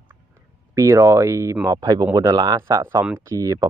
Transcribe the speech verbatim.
ពីរយមកភ័យ ដុល្លារ ស័ក្តិសមជាប្រ